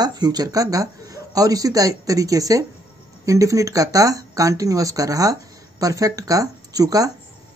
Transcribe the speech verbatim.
future का गा, और इसी तरीके से इंडेफिनिट का ता, कंटिन्यूअस का रहा, परफेक्ट का चुका,